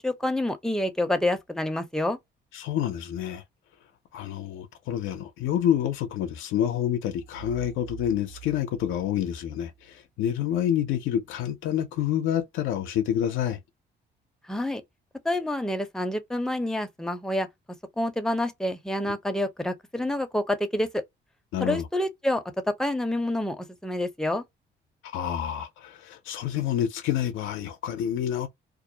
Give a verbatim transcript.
習慣にもいい影響が出やすくなりますよ。そうなんですね。あの、ところであの、夜遅くまでスマホを見たり考え事で寝つけないことが多いんですよね。寝る前にできる簡単な工夫があったら教えてください。はい。例えば寝るさんじゅっぷんまえにはスマホやパソコンを手放して部屋の明かりを暗くするのが効果的です。なるほど。軽いストレッチや温かい飲み物もおすすめですよ。はあ。それでも寝つけない場合、他に見直